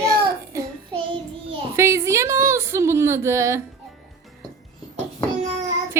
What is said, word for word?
olsun. Feyziye. Feyziye mi olsun bunun adı? Evet.